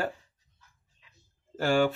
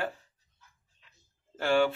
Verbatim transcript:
uh,